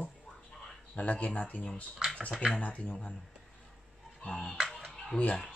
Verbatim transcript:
lalagyan natin yung, sasapin na natin yung ano, uh, luya.